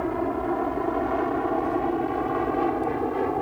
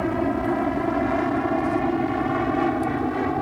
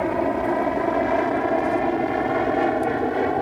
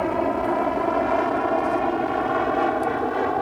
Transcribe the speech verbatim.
(no speech)